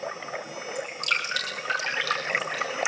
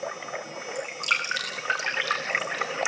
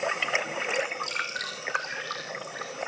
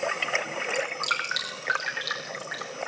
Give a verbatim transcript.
(no speech)